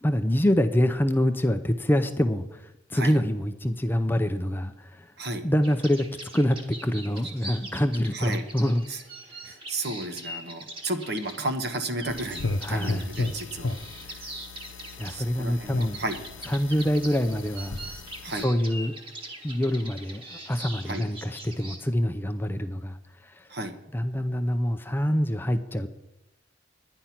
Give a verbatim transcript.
まだにじゅう代前半のうちは徹夜しても、はい。次の日もいちんち頑張れるのが、はい。だんだんそれがきつくなってくるのが感じると、はい。うん。そうですね、あの、ちょっと今感じ始めたぐらいのそう、タイはい。ミングで、ね、実は。そう。いや、それそこらがね、多分辺ははい。さんじゅう代ぐらいまでは、はい。そういう夜まで、朝まではい。何かしてても次の日頑張れるのが、はい。だんだんだんだんもうさんじゅう入っちゃう